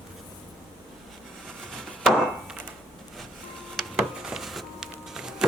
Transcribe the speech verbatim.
(no speech)